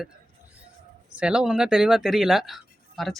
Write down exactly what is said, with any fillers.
சிலை ஒழுங்காக தெளிவாக தெரியல, மறைச்சி